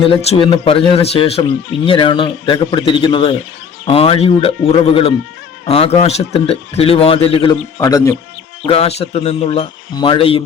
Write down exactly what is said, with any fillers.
നിലച്ചു എന്ന് പറഞ്ഞതിന് ശേഷം ഇങ്ങനെയാണ് രേഖപ്പെടുത്തിയിരിക്കുന്നത്: ആഴിയുടെ ഉറവുകളും ആകാശത്തിൻ്റെ കിളിവാതിലുകളും അടഞ്ഞു. ആകാശത്ത് നിന്നുള്ള മഴയും